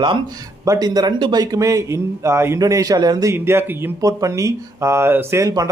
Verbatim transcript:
but இந்த ரெண்டு பைக்குமே இந்தோனேஷியால இருந்து இந்தியாவுக்கு இம்போர்ட் பண்ணி சேல் பண்ற